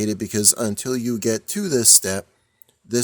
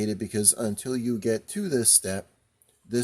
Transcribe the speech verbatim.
because until you get to this step,